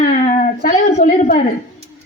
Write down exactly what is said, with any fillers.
தலைவர் சொல்லியிருப்பாரு,